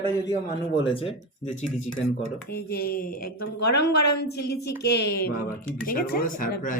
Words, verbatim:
এটা যদিও মানু বলেছে যে চিলি চিকেন করো, এই যে একদম গরম গরম চিলি চিকেন। বাবা কি বিশাল বড় সারপ্রাইজ।